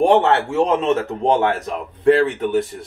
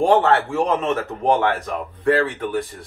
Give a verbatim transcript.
Walleye, we all know that the walleye is a very delicious